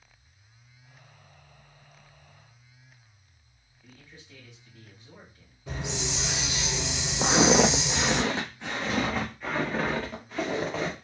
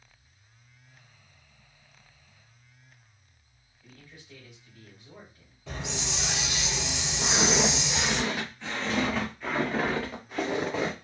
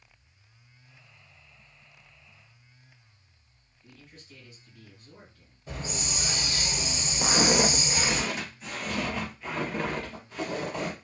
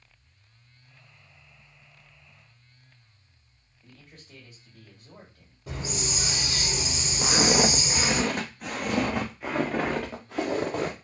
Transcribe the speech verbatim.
The interstate is to be absorbed in.